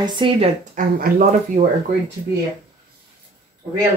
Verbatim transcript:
I say that um, a lot of you are going to be real